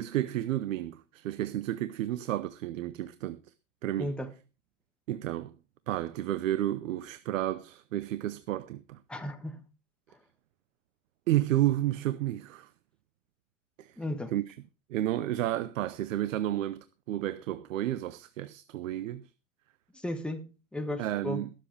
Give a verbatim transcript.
Mas o que é que fiz no domingo? Depois esqueci-me de dizer o que é que fiz no sábado, que é um dia muito importante para mim. Então. Então, pá, eu estive a ver o, o esperado Benfica Sporting, pá. E aquilo mexeu comigo. Então. Aquilo mexeu. Eu não, já, pá, sinceramente já não me lembro de que clube é que tu apoias, ou sequer se tu ligas. Sim, sim, eu gosto de futebol.